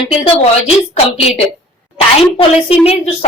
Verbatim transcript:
until the voyage is completed. Time policy में जो